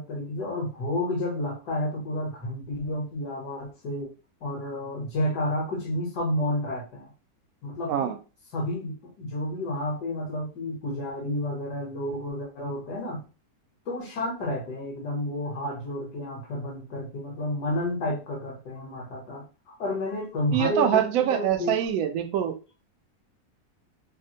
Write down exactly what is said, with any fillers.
तरीके से। और भोग जब लगता है तो पूरा घंटियों की आवाज से और जयकारा कुछ नहीं, सब मौन रहते हैं। मतलब हाँ सभी जो भी वहां पे मतलब कि पुजारी वगैरह लोग वगैरह होते हैं ना, तो शांत रहते हैं एकदम, वो हाथ जोड़ के आंखें बंद करके मतलब मनन टाइप का करते हैं माता का। और मैंने ये तुम्हारे तो उधर हर की जगह तरफ ऐसा देख। ही है देखो।